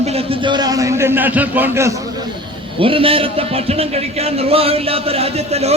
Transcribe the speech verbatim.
എത്തിച്ചവരാണ് Indian national Congress. ഒരു നേരത്തെ ഭക്ഷണം കഴിക്കാൻ നിർവാഹമില്ലാത്ത രാജ്യത്തെ